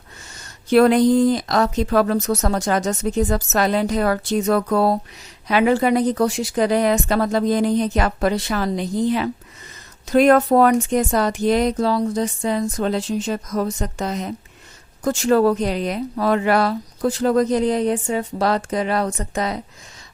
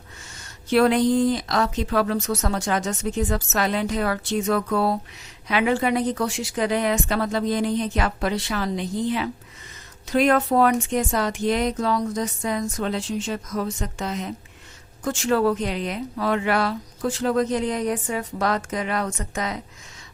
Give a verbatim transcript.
क्यों नहीं आपकी प्रॉब्लम्स को समझ रहा, जस्ट बिकॉज आप साइलेंट है और चीज़ों को हैंडल करने की कोशिश कर रहे हैं, इसका मतलब ये नहीं है कि आप परेशान नहीं हैं। थ्री ऑफ वॉन्ड्स के साथ ये एक लॉन्ग डिस्टेंस रिलेशनशिप हो सकता है कुछ लोगों के लिए, और uh, कुछ लोगों के लिए ये सिर्फ बात कर रहा हो सकता है,